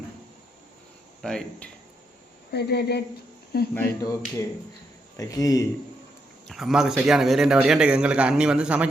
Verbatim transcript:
right right right right right okay தக்கி அம்மாவுக்கு சரியான வேலை என்ற வழியாண்ட எங்களுக்கு அண்ணி வந்து சமைச்சு